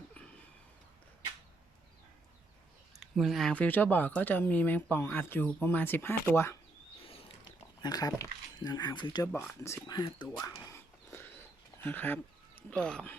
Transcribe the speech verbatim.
เมืองอ่างฟิวเจอร์บอร์ดก็จะมีแมงป่องอัดอยู่ประมาณสิบห้าตัวนะครับเมืองอ่างฟิวเจอร์บอร์ดสิบห้าตัวนะครับก็